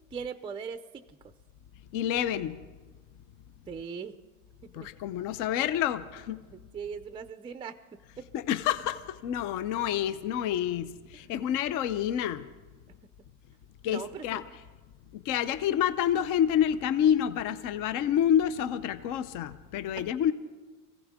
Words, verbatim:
tiene poderes psíquicos. Eleven. Sí. Pues, ¿cómo no saberlo? Sí, es una asesina. No, no es, no es. Es una heroína. Que, no, es, que, sí. que haya que ir matando gente en el camino para salvar el mundo, eso es otra cosa. Pero ella es una